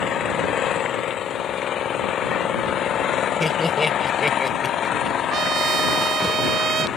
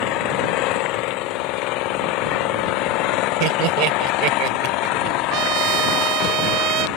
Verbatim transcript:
(no speech)